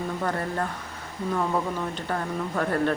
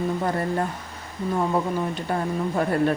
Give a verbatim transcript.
ഒന്നും പറയല്ല, നോമ്പൊക്കെ നോറ്റിട്ട് അങ്ങനൊന്നും പറയല്ല